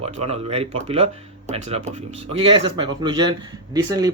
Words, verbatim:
but it's one of the very popular Manzana perfumes. Okay guys, that's my conclusion. Decently